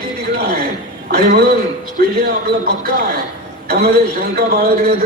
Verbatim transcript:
आहे आणि म्हणून विजय आपला पक्का आहे, त्यामध्ये शंका बाळगण्याचं